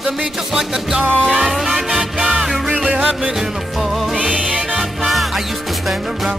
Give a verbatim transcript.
to me just like a dawn. Just like a dawn. You really had me in a fall. Me in a fall. I used to stand around